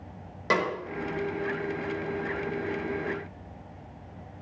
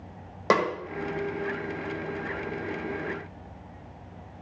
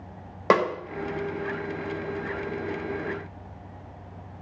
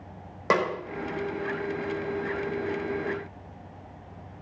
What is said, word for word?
(no speech)